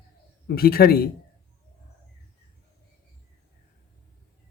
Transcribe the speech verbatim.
ভিখারি